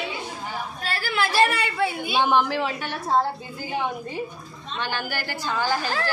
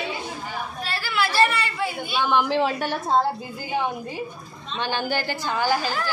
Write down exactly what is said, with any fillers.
మా మమ్మీ వంటలో చాలా బిజీగా ఉంది. మా నందు అయితే చాలా హెల్ప్